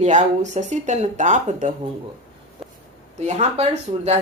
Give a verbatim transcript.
लिया ससी तन ताप दहूंगो। तो यहाँ पर सूरदास